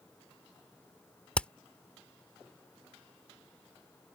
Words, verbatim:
(no speech)